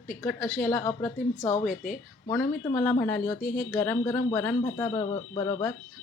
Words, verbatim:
तिखट अशी याला अप्रतिम चव येते. म्हणून मी तुम्हाला म्हणाली होती हे गरम गरम वरण भाताबरोबर